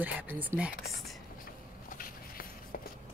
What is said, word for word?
what happens next.